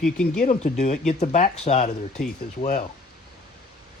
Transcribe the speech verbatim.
if you can get them to do it, get the back side of their teeth as well.